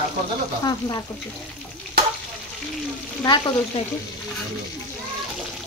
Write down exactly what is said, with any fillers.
कर देला तो हां भाग कर भाग कर दो भाई